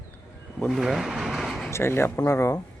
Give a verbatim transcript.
বন্ধুরা চাইলে আপনারাও